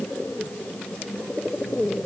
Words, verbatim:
(no speech)